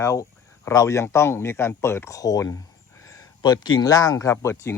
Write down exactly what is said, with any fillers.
แล้วเรายังต้องมีการเปิดโคนเปิดกิ่งล่างครับเปิดกิ่ง